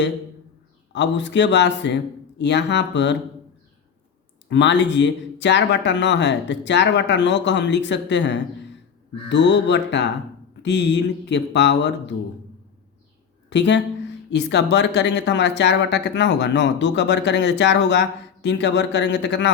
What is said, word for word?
अब उसके बाद से यहाँ पर मान लीजिए चार बटा नौ है तो चार बटा नौ को हम लिख सकते हैं दो बटा तीन के पावर दो। ठीक है, इसका वर्ग करेंगे तो हमारा चार बटा कितना होगा नौ, दो का वर्ग करेंगे तो चार होगा, तीन का वर्ग करेंगे तो कितना